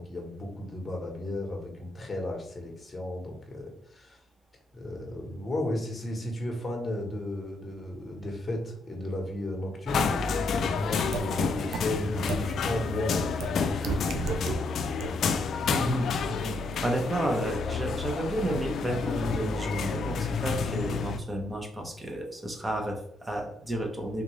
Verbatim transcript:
Il y a beaucoup de bars à bière avec une très large sélection. Donc, euh, euh, ouais, ouais, si, si, si tu es fan de, de, des fêtes et de la vie nocturne, honnêtement, euh, j'avais bien aimé faire une journée. C'est clair qu'éventuellement, je pense que ce sera à, à d'y retourner.